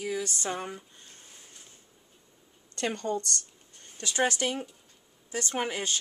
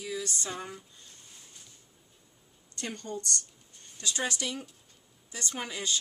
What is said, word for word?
use some Tim Holtz Distressed Ink. This one is